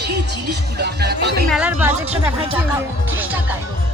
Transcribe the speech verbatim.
মেলার বাজেটটা দেখাচ্ছি।